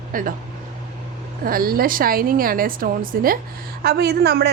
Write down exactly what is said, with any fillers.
കണ്ടോ, നല്ല ഷൈനിങ് ആണ് സ്റ്റോൺസിന്. അപ്പോൾ ഇത് നമ്മുടെ